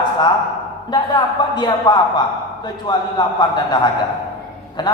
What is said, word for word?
tidak dapat dia apa-apa kecuali lapar dan dahaga.